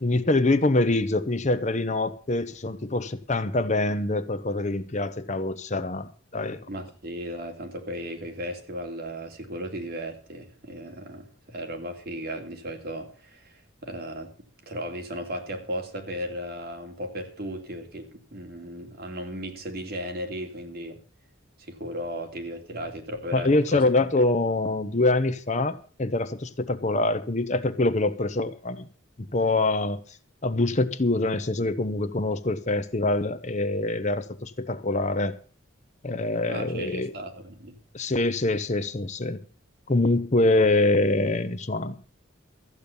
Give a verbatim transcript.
Inizia il grip pomeriggio, finisce alle tre di notte, ci sono tipo settanta band, qualcosa che vi piace, cavolo, ci sarà. Dai. Ma sì, dai, tanto quei, quei festival uh, sicuro ti diverti, eh, è roba figa, di solito uh, trovi, sono fatti apposta per uh, un po' per tutti, perché mh, hanno un mix di generi, quindi sicuro ti divertirai, ti troverai. Ma io ci ero dato due anni fa ed era stato spettacolare, quindi è per quello che l'ho preso un po' a, a busca chiusa, nel senso che comunque conosco il festival ed era stato spettacolare. Eh, stato, sì, sì, sì, sì, sì. Comunque, insomma,